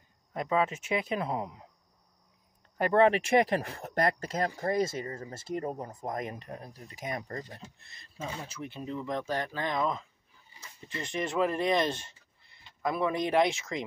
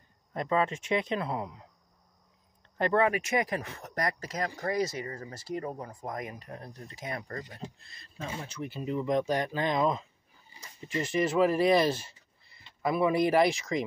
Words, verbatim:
I brought a chicken home. I brought a chicken back to Camp Crazy. There's a mosquito going to fly into, into the camper, but not much we can do about that now. It just is what it is. I'm going to eat ice cream.